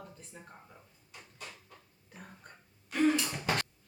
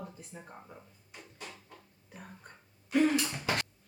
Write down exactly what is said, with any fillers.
на камеру. Так.